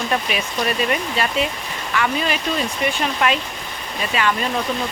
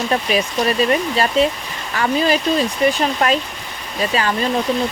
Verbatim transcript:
press করে দেবেন, যাতে আমিও একটু ইন্সপিরেশন পাই, যাতে আমিও নতুন